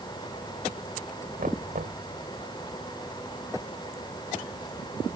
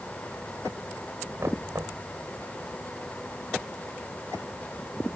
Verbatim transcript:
(no speech)